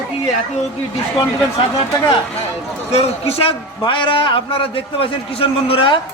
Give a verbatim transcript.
Discount দেবেন সাত হাজার টাকা। তো কৃষক ভাইয়েরা আপনারা দেখতে পাচ্ছেন, কিষাণ বন্ধুরা